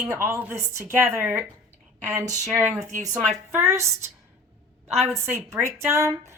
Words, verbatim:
all this together and sharing with you. So my first, I would say, breakdown